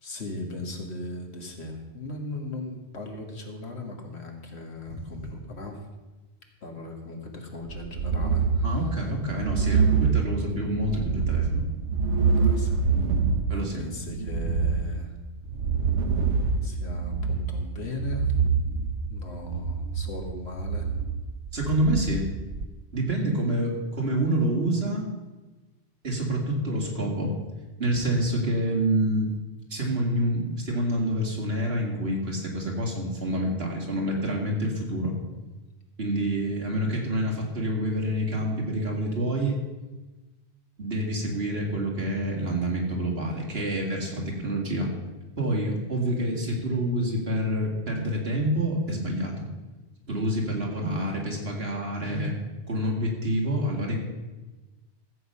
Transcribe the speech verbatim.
Sì, penso di, di sì. Non, non- non parlo di cellulare, ma come anche computer, eh. Parlo comunque di tecnologia in generale. Ah, ok, ok, no, sì, il computer lo uso più, molto più del telefono. Eh, sì. Quello sì. Pensi che sia appunto un bene? No, solo un male? Secondo me sì, dipende come, come uno lo usa e soprattutto lo scopo, nel senso che mh, siamo in un- stiamo andando verso un'era in cui queste cose qua sono fondamentali, sono letteralmente il futuro. Quindi, a meno che tu non hai una fattoria e vuoi vivere nei campi per i cavoli tuoi, devi seguire quello che è l'andamento globale, che è verso la tecnologia. Poi, ovvio che se tu lo usi per perdere tempo, è sbagliato. Se tu lo usi per lavorare, per svagare, con un obiettivo, allora